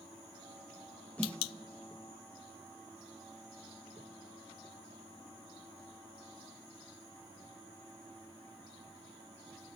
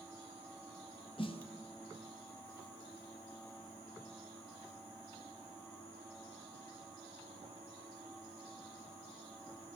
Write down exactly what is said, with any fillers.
(no speech)